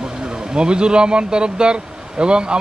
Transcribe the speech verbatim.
মফিজুর রহমান তরফদার এবং